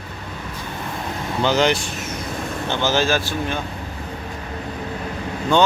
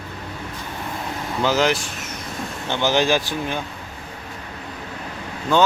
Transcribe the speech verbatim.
Bagaj. Ya bagaj açılmıyor.